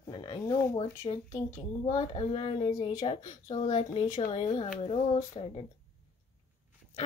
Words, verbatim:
And I know what you're thinking. What? A man is a child? So let me show you how it all started.